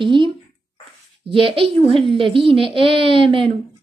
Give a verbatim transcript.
И يا أيها الذين آمنوا